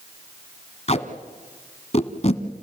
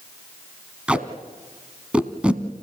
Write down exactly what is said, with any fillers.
(no speech)